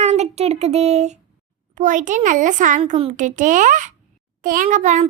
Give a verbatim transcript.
நடந்துக்கிட்டு இருக்குது. போயிட்டு நல்லா சாமி கும்பிட்டுட்டு தேங்காய் பழம்